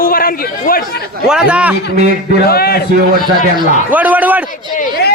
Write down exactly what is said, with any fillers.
उभा राहून घे वड वड आता एक मिनिट दिला होता शेवटचा त्यांना वड वड वड